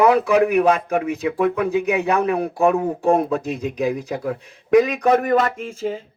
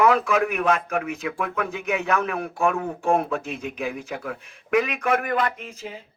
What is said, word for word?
ત્રણ કડવી વાત કરવી છે. કોઈ પણ જગ્યાએ જાઉં ને હું કડવું કહું બધી જગ્યાએ વિચાર કરો. પેલી કડવી વાત એ છે